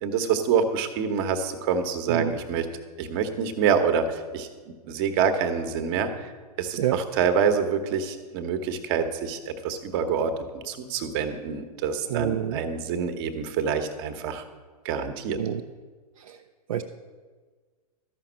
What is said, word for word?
in das, was du auch beschrieben hast, zu kommen, zu sagen: Mhm. „Ich möchte ich möchte nicht mehr oder ich sehe gar keinen Sinn mehr.“ Es ist Ja. doch teilweise wirklich 'ne Möglichkeit, sich etwas Übergeordnetem zuzuwenden, das dann Mhm. einen Sinn eben vielleicht einfach garantiert. Mhm. Weil ich